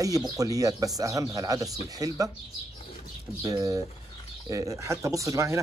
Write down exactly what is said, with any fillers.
اي بقوليات بس اهمها العدس والحلبه. ب... حتى بصوا يا جماعه هنا